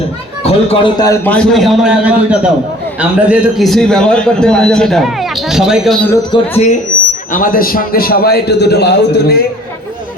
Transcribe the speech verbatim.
খোল করতাল কিছুই আমরা দাও আমরা যেহেতু কিছুই ব্যবহার করতে পারছি না সবাইকে অনুরোধ করছি আমাদের সঙ্গে সবাই একটু দুটো বাহু তুলে